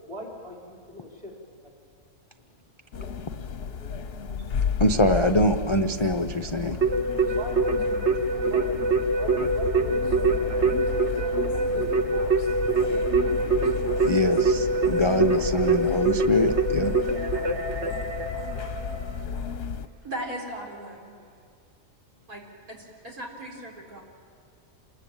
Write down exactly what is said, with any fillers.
I'm sorry, I don't understand what you're saying. Yes, God, the Son, and the Holy Spirit, yeah. That is God alone. Like, it's, it's not three separate gods.